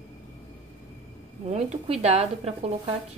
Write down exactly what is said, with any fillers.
Muito cuidado para colocar aqui.